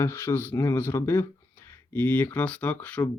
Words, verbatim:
що з ними зробив. І якраз так, щоб